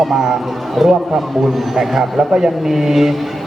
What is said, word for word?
มาร่วมทำบุญนะครับแล้วก็ยังมี